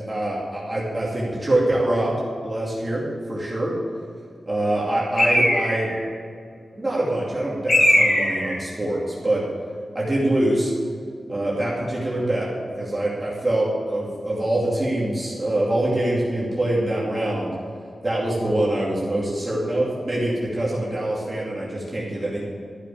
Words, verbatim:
Uh, I, I think Detroit got robbed last year, for sure. Uh, I, I, I, not a bunch, I don't bet a ton of money on sports, but I did lose uh, that particular bet because I, I felt of, of all the teams, uh, of all the games being played in that round, that was the one I was most certain of. Maybe it's because I'm a Dallas fan and I just can't give any